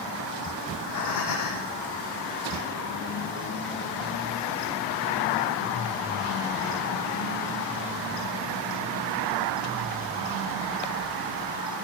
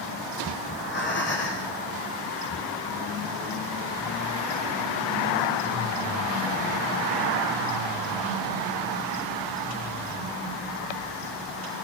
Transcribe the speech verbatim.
(no speech)